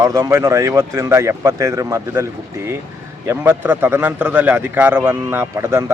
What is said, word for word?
ಸಾವಿರದ ಒಂಬೈನೂರ ಐವತ್ತರಿಂದ ಎಪ್ಪತ್ತೈದರ ಮಧ್ಯದಲ್ಲಿ ಹುಟ್ಟಿ ಎಂಬತ್ತರ ತದನಂತರದಲ್ಲಿ ಅಧಿಕಾರವನ್ನು ಪಡೆದಂಥ